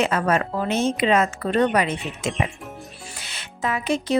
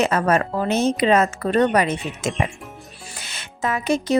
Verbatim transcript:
আবার অনেক রাত করেও বাড়ি ফিরতে পারে। তাকে কেউ